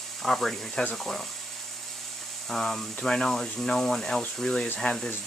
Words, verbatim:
operating your Tesla coil. Um, to my knowledge, no one else really has had this